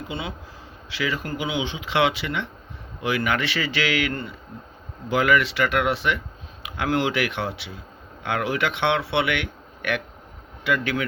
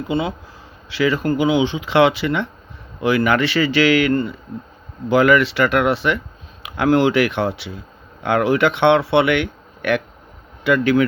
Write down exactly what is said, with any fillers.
কোনো সেই রকম কোনো ওষুধ খাওয়াচ্ছি না, ওই নারিশের যে ব্রয়লার স্টার্টার আছে আমি ওইটাই খাওয়াচ্ছি। আর ওইটা খাওয়ার ফলেই একটা ডিমের